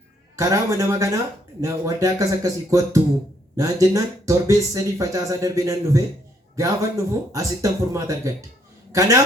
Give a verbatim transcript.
Karaama nama kana waddaa akkas akkasii kottu naan jennaan torbees sadii facaasaa darbee nan dhufe gaafa dhufu asittan furmaata argadde. Kanaaf